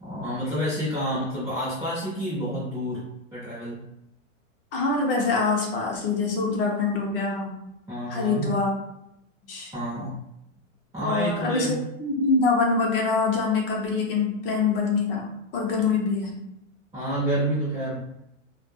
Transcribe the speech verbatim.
हाँ मतलब ऐसे कहाँ, मतलब आसपास ही कि बहुत दूर का ट्रैवल? हाँ मतलब ऐसे आस पास ही, जैसे उत्तराखंड हो गया, हाँ हाँ हरिद्वार। हाँ हाँ हाँ और एक अभी मैं। सोच वृंदावन वगैरह जाने का भी, लेकिन प्लान बन नहीं रहा और गर्मी भी है। हाँ गर्मी तो खैर